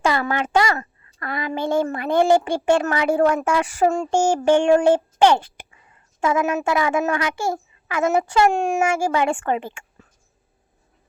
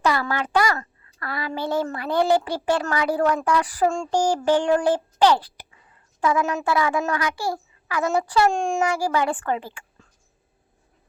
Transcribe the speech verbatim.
ಮಾಡ್ತಾ ಮಾಡ್ತಾ ಆಮೇಲೆ ಮನೆಯಲ್ಲೇ ಪ್ರಿಪೇರ್ ಮಾಡಿರುವಂಥ ಶುಂಠಿ ಬೆಳ್ಳುಳ್ಳಿ ಪೇಸ್ಟ್, ತದನಂತರ ಅದನ್ನು ಹಾಕಿ ಅದನ್ನು ಚೆನ್ನಾಗಿ ಬಾಡಿಸ್ಕೊಳ್ಬೇಕು.